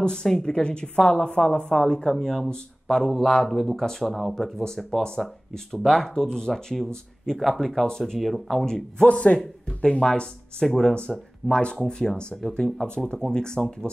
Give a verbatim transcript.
sempre que a gente fala, fala, fala e caminhamos para o lado educacional, para que você possa estudar todos os ativos e aplicar o seu dinheiro onde você tem mais segurança, mais confiança. Eu tenho absoluta convicção que você